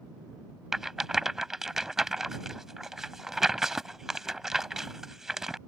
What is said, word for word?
(no speech)